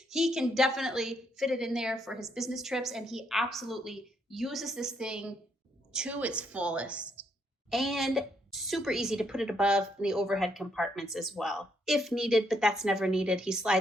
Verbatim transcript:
he can definitely fit it in there for his business trips, and he absolutely uses this thing to its fullest. And super easy to put it above in the overhead compartments as well, if needed, but that's never needed. He slides